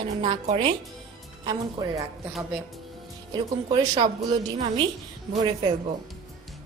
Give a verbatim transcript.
যেন না করে এমন করে রাখতে হবে। এরকম করে সবগুলো ডিম আমি ভরে ফেলবো।